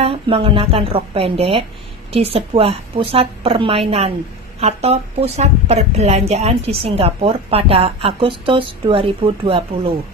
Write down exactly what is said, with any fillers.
mengenakan rok pendek di sebuah pusat permainan atau pusat perbelanjaan di Singapura pada Agustus dua ribu dua puluh.